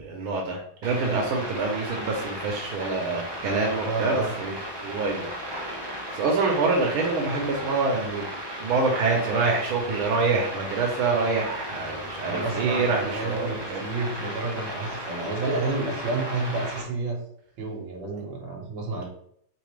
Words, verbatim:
النوع ده بجد العصام بتبقى ميوزك بس مفيهاش ولا كلام وبتاع، بس وايد. بس اصلا حوار الاغاني انا بحب اسمعه يعني معظم حياتي، رايح شغل، رايح مدرسه، رايح مش عارف ايه، رايح مشوار. أنا أغاني الأفلام حاجة أساسية في يومي، يعني لازم أكون بسمع